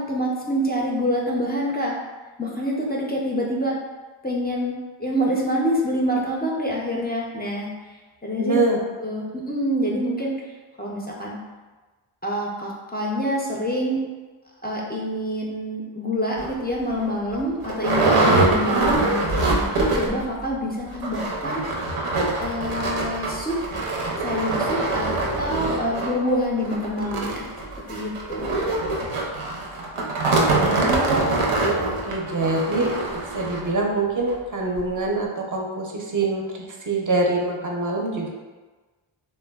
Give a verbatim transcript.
otomatis mencari gula tambahan, Kak. Makanya tuh tadi kayak tiba-tiba pengen yang manis-manis, beli martabak deh akhirnya. Nah, dari Bener. situ mhm, jadi mungkin kalau misalkan, eee, Kakaknya sering, eee, ingin gula gitu ya malam-malam atau ingin minum malam, coba Kakak bisa tambahkan, eee, sup, sayur sup atau, eee, buah-buahan di makan malamnya, seperti itu. Oke, jadi bisa dibilang mungkin kandungan atau komposisi nutrisi dari makan malam juga